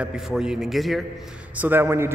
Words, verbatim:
before you even get here, so that when you do